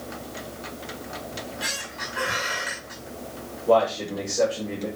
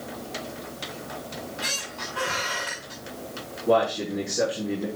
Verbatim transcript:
Why should an exception be made?